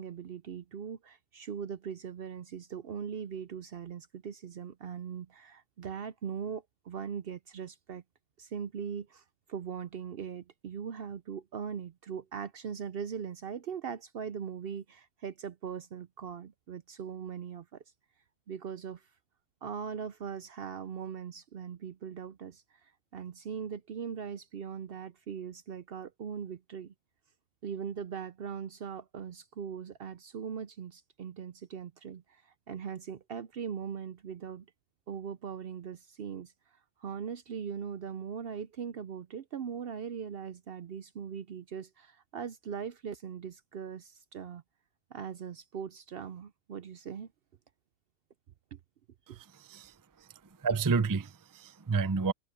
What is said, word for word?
ability to show the perseverance is the only way to silence criticism, and that no one gets respect simply for wanting it. You have to earn it through actions and resilience. I think that's why the movie hits a personal chord with so many of us, because of all of us have moments when people doubt us, and seeing the team rise beyond that feels like our own victory. Even the background so- uh, scores add so much in- intensity and thrill, enhancing every moment without overpowering the scenes. Honestly, you know, the more I think about it, the more I realize that this movie teaches us life lesson discussed uh, as a sports drama. What do you say? Absolutely. And what